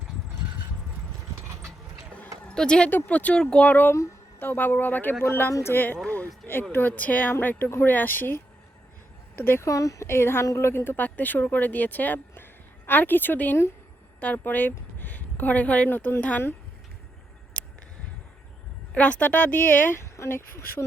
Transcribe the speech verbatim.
তো যেহেতু প্রচুর গরম, তো বাবুর বাবাকে বললাম যে একটু হচ্ছে আমরা একটু ঘুরে আসি। তো দেখুন এই ধানগুলো কিন্তু পাকতে শুরু করে দিয়েছে, আর কিছুদিন তারপরে ঘরে ঘরে নতুন ধান। রাস্তাটা দিয়ে অনেক সুন্দর।